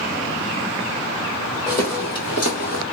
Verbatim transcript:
(no speech)